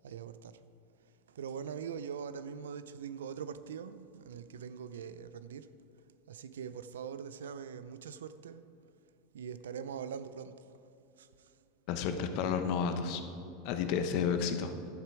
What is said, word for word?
ahí a cortar. Pero bueno amigos, yo ahora mismo de hecho tengo otro partido en el que tengo que rendir, así que por favor deséame mucha suerte y estaremos hablando pronto. La suerte es para los novatos. A ti te deseo éxito.